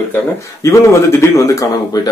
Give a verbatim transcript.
இருக்காங்க. இவங்க வந்து திடீர்னு வந்து காணாம போயிட்டாங்க.